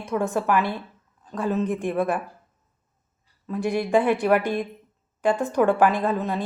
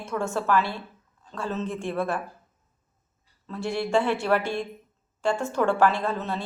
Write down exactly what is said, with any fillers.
थोडंसं पाणी घालून घेते बघा, म्हणजे जी दह्याची वाटी त्यातच थोडं पाणी घालून आणि